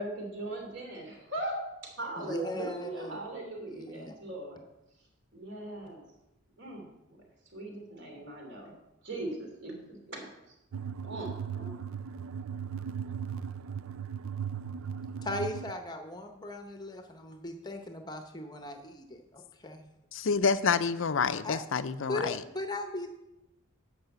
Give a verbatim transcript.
America joined in. Hallelujah. Hallelujah. Yes, Lord. Yes. Mm. Sweetest name I know. Jesus. Jesus. Jesus. Mm. Taisha, I got one brownie left, and I'm gonna be thinking about you when I eat it. Okay. See, that's not even right. That's not even I, right. But, but I be